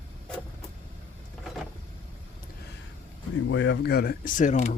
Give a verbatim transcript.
Anyway, I've got it set on a